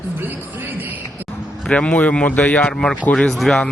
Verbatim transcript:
Прямуємо до ярмарку різдвяного.